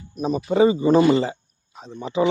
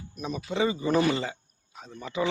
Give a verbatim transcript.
நம்ம பிறவி குணம் இல்லை, அது மற்றவங்க